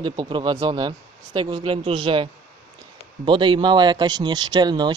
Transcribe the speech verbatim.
poprowadzone z tego względu, że bodaj mała jakaś nieszczelność